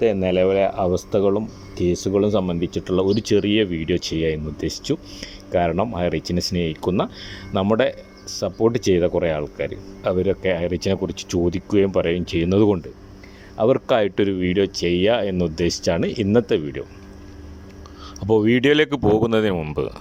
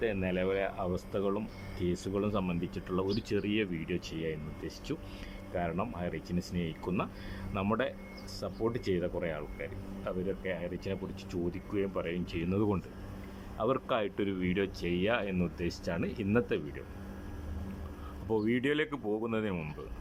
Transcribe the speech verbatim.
ഇപ്പോഴത്തെ നിലവിലെ അവസ്ഥകളും കേസുകളും സംബന്ധിച്ചിട്ടുള്ള ഒരു ചെറിയ വീഡിയോ ചെയ്യാൻ ഉദ്ദേശിച്ചു. കാരണം ഐറിച്ചിനെ സ്നേഹിക്കുന്ന നമ്മുടെ സപ്പോർട്ട് ചെയ്ത കുറേ ആൾക്കാർ അവരൊക്കെ ഐറിച്ചിനെ കുറിച്ച് ചോദിക്കുകയും പറയുകയും ചെയ്യുന്നത് കൊണ്ട് അവർക്കായിട്ടൊരു വീഡിയോ ചെയ്യുക എന്നുദ്ദേശിച്ചാണ് ഇന്നത്തെ വീഡിയോ. അപ്പോൾ വീഡിയോയിലേക്ക് പോകുന്നതിന് മുമ്പ്